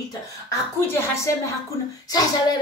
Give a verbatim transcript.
Akuja haseme hakuna. Sasa wewe